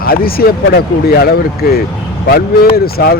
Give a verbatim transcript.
அதிசயப்படக்கூடிய அளவிற்கு பல்வேறு சாதனை